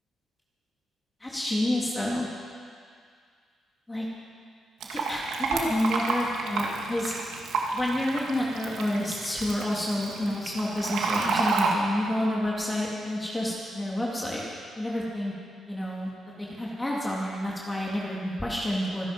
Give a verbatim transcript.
That's genius, though. Like, I would never thought, because when you're looking at art artists who are also, you know, small business owners and everything, you go on their website and it's just their website. You never think, you know, that they can have ads on there, and that's why I never even questioned or